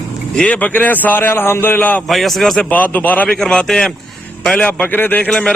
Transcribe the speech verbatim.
ये बकरे हैं सारे अल्हम्दुलिल्लाह। भाई असगर से बात दोबारा भी करवाते हैं, पहले आप बकरे देख लें।